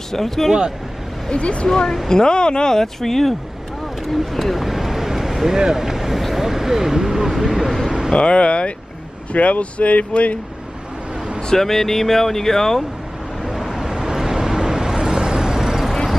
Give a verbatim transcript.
I was gonna... What? Is this yours? No, no, that's for you. Oh, thank you. Yeah. Okay, we will see you. All right. Travel safely. Send me an email when you get home.